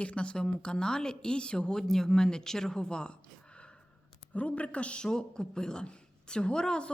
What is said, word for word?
Всіх на своєму каналі, і сьогодні в мене чергова рубрика «Що купила?». Цього разу